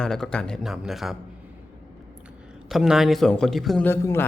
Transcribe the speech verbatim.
แล้วก็การแนะนำนะครับทำนายในส่วนของคนที่เพิ่งเลิกเพิ่งลา